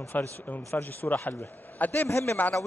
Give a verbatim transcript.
نفرجي صوره حلوه. قد ايه مهمه معنويا